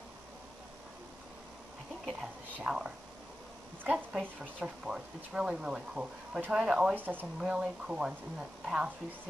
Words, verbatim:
I think it has a shower. It's got space for surfboards. It's really, really cool. But Toyota always does some really cool ones. In the past, we've